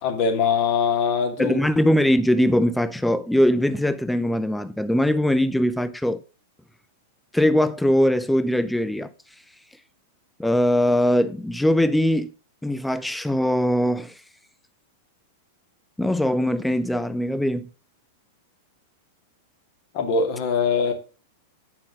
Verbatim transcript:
Vabbè, ma E tu... domani pomeriggio, tipo, mi faccio, io il ventisette tengo matematica, domani pomeriggio mi faccio tre quattro ore solo di ragioneria. Eh, giovedì mi faccio, non lo so come organizzarmi, capito? Ah, boh, eh,